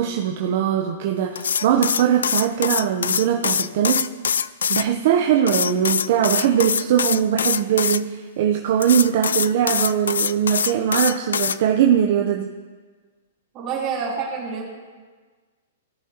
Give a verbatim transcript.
بخش بطولات وكده، بقعد اتفرج ساعات كده على البطولة بتاعت التنس، بحسها حلوة يعني ممتعة، وبحب لبسهم وبحب ال- القوانين بتاعت اللعبة والمكان، معرفش بتعجبني الرياضة دي. والله هي حاجة من